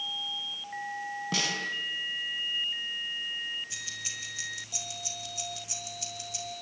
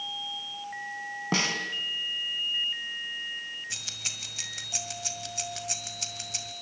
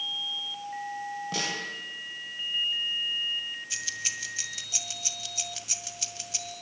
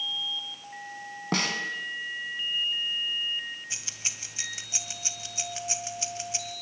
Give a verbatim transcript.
(no speech)